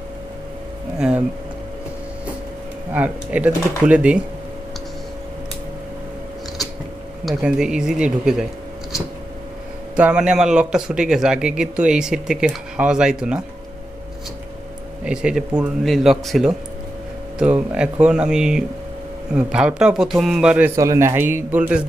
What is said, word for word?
আর এটা যদি খুলে দিই দেখেন যে ইজিলি ঢুকে যায়। তার মানে আমার লকটা ছুটে গেছে। আগে কিন্তু এই সাইড থেকে হাওয়া যাইতো না, এই সাইডে পুরোলি লক ছিল। তো এখন আমি ভাল্বটাও প্রথমবারে চলে না, হাই ভোল্টেজ